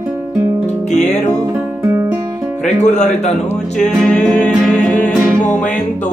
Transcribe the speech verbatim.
Quiero recordar esta noche, momento